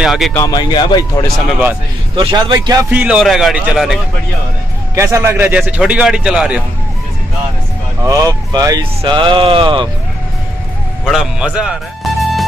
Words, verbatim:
आगे काम आएंगे है भाई थोड़े समय बाद। तो अरशाद भाई क्या फील हो रहा है गाड़ी चलाने का? बढ़िया हो रहा है। कैसा लग रहा है जैसे छोटी गाड़ी चला रहे हो? ओ भाई साहब बड़ा मजा आ रहा है।